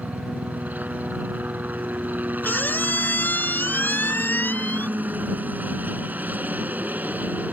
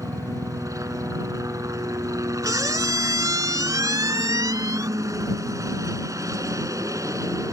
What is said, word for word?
(no speech)